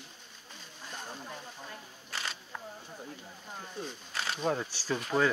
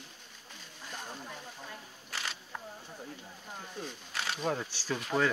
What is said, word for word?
我的七吨杯了。